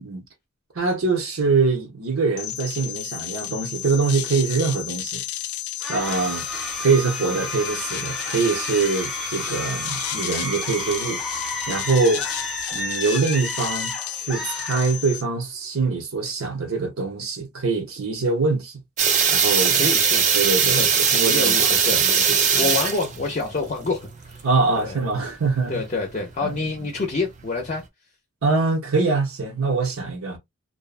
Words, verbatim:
嗯，他就是一个人在心里面想一样东西，这个东西可以是任何东西，呃，可以是活的，可以是死的，可以是这个人，也可以是物。然后，嗯，由另一方去猜对方心里所想的这个东西，可以提一些问题，然后对对对，通过任务的事，我玩过，我小时候玩过。啊啊，是吗？对对对，好，你你出题，我来猜。嗯，可以啊，行，那我想一个。